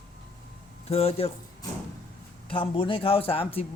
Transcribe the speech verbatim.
เธอจะทำบุญให้เขาสามสิบ